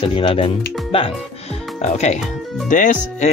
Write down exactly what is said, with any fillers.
Selena then bang. Okay, this